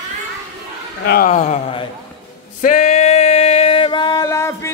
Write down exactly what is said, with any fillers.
Ay. Se va la